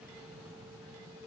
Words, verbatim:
(no speech)